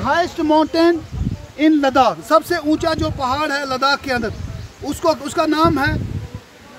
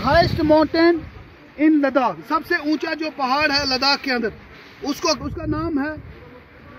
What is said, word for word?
highest mountain in Ladakh, सबसे ऊंचा जो पहाड़ है लद्दाख के अंदर, उसको उसका नाम है